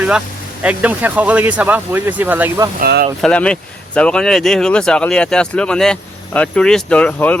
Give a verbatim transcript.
একদম শেষলৈকে চাবা, বহুত বেছি ভাল লাগিব। ইফালে আমি যাবৰ কাৰণে ৰেডি হৈ গ'লোঁ। যোৱাকালি ইয়াতে আছিলোঁ, মানে টুৰিষ্ট হ'ল